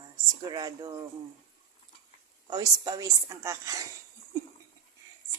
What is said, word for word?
Siguradong pawis-pawis ang kakain.